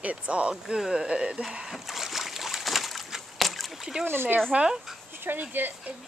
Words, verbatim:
It's all good. What you doing in there, huh? She's trying to get in.